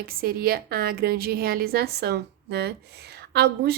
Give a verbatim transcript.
que seria a grande realização, né? Alguns